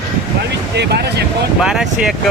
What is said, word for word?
बाराशे एकावन्न बाराशे एक